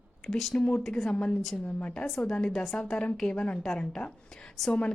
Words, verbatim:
విష్ణుమూర్తికి సంబంధించింది అనమాట. సో దాన్ని దశావతారం కేవ్ అని అంటారంట. సో మన